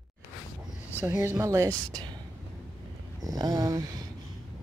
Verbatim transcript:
So here's my list. Um,